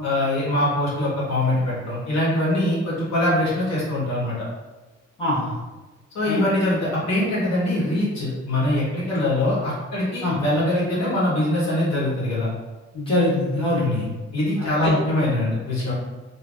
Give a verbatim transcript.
ఆహ్, మా పోస్ట్‌లో ఒక కామెంట్ పెట్టడం. ఇలాంటివన్నీ కొంచెం కొలాబరేషన్‌లో చేస్తూ ఉంటామనమాట. ఆహా! సో, హ్మ్. ఇవన్నీ జరుగుతాయి. అప్పుడేంటంటేనండి రీచ్ మనం ఎక్కడికెళ్ళాలో అక్కడికి ఆ! వెళ్ళగలిగితేనే మన బిజినెస్ అనేది జరుగుతది గదా! జరుగుతుంది. అవునండి. ఇది చాలా అయి ముఖ్యమైన విషయం.